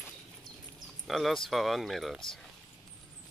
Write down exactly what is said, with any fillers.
Na los, voran, Mädels.